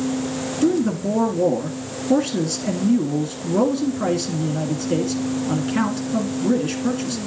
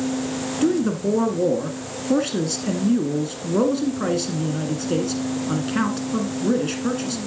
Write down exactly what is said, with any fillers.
During the Boer War, horses and mules rose in price in the United States on account of British purchases.